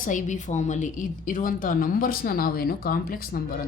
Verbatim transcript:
I B ಫಾರ್ಮಲ್ಲಿ ಇರುವಂಥ ನಂಬರ್ಸ್ನ ನಾವೇನು ಕಾಂಪ್ಲೆಕ್ಸ್ ನಂಬರ್